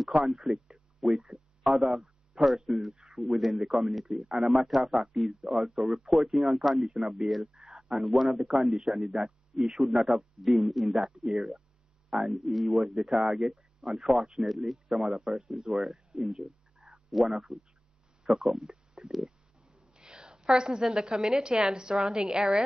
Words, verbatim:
conflict with other persons within the community. And a matter of fact, he's also reporting on condition of bail, and one of the conditions is that he should not have been in that area. And he was the target. Unfortunately, some other persons were injured, one of which succumbed today. Persons in the community and surrounding areas